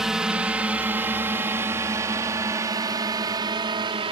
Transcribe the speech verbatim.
(no speech)